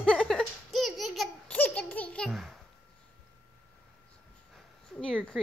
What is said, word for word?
You're crazy.